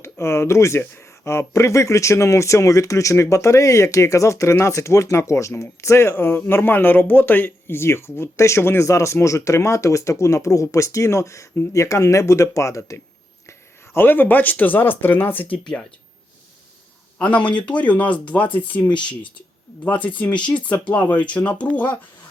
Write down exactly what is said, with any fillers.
Друзі, при виключеному всьому відключених батареї, як я казав, тринадцять вольт на кожному. Це нормальна робота їх. Те, що вони зараз можуть тримати, ось таку напругу постійно, яка не буде падати. Але ви бачите, зараз тринадцять і п'ять. А на моніторі у нас двадцять сім і шість. двадцять сім і шість це плаваюча напруга.